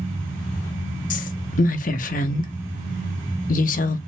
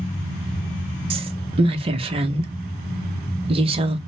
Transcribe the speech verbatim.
My fair friend, you shall